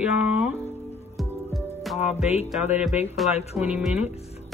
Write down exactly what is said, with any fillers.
Y'all, all baked. I let it bake for like twenty minutes.